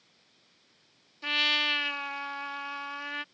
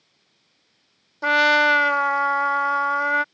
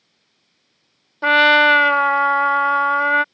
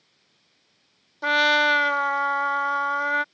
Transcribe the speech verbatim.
(no speech)